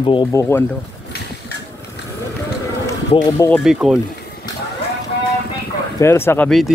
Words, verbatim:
Buko-buko ano? Buko-buko Bicol. Pero sa Cavite